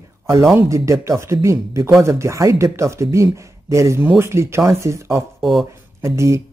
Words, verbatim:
along the depth of the beam. Because of the high depth of the beam, there is mostly chances of uh, the